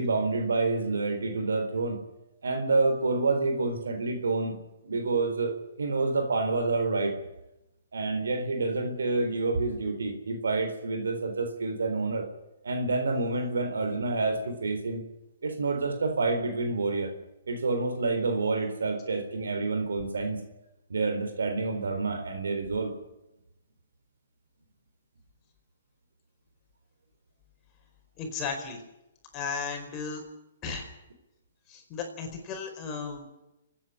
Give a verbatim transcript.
bounded by his loyalty to the throne. And the Kauravas he constantly tone because uh, he knows the Pandavas are right, and yet he doesn't uh, give up his duty. He fights with uh, such a skills and honor. And then the moment when Arjuna has to face him, it's not just a fight between warriors. It's almost like the war itself testing everyone's conscience, their understanding of dharma, and their resolve. Exactly. And uh, the ethical um,